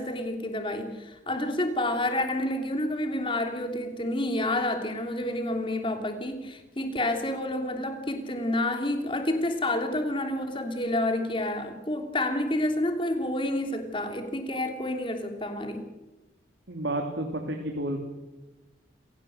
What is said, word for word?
तरीके की दवाई। अब जब से बाहर रहने लगी हूँ ना, कभी बीमार भी होती है, इतनी याद आती है ना मुझे मेरी मम्मी पापा की, कि कैसे वो लोग मतलब कितना ही और कितने सालों तक उन्होंने वो सब झेला और किया है। को फैमिली के जैसे ना कोई हो ही नहीं सकता, इतनी केयर कोई नहीं कर सकता हमारी। बात तो पते की बोल।